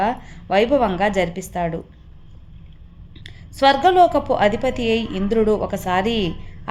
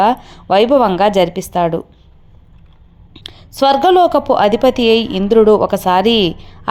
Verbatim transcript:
వైభవంగా జరిపిస్తాడు. స్వర్గలోకపు అధిపతి అయి ఇంద్రుడు ఒకసారి